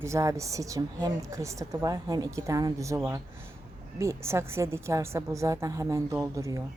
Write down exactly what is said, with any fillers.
Güzel bir seçim. Hem kristatı var hem iki tane düzü var. Bir saksıya dikerse bu zaten hemen dolduruyor.